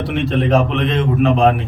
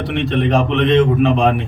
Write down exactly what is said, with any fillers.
तो नहीं चलेगा, आपको लगेगा घुटना बाहर नहीं